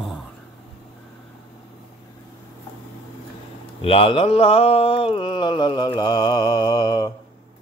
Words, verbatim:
La la la la la la la.